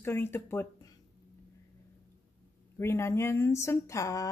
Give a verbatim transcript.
Going to put green onions on top.